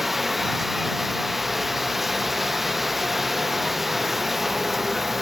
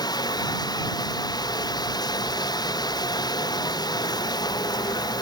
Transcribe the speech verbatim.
(no speech)